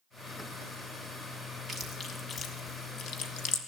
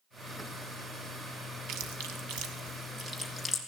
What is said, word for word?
(no speech)